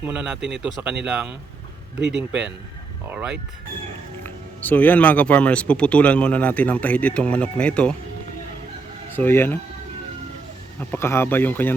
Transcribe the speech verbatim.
muna natin ito sa kanilang breeding pen. Alright. So yan mga ka-farmers, puputulan muna natin ng tahid itong manok na ito. So yan, oh. Napakahaba yung kanyang